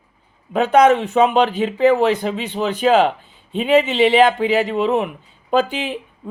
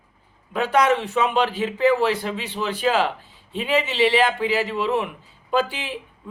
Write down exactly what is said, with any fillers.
भरतार विश्वांबर झिरपे वय सव्वीस वर्ष हिने दिलेल्या फिर्यादीवरून पती